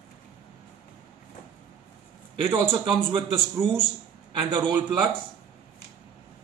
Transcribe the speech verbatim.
It also comes with the screws and the roll plugs.